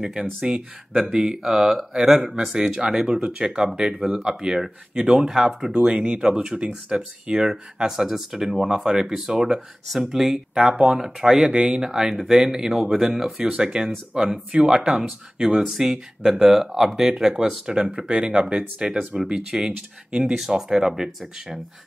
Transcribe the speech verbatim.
You can see that the uh, error message unable to check update will appear. You don't have to do any troubleshooting steps here as suggested in one of our episode. Simply tap on try again, and then you know within a few seconds on few attempts you will see that the update requested and preparing update status will be changed in the software update section.